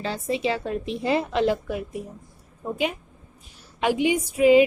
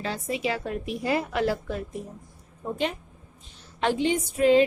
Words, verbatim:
से क्या करती है, अलग करती है। ओके, अगली स्ट्रेट